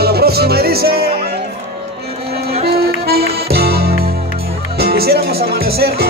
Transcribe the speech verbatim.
La próxima dice: quisiéramos amanecer.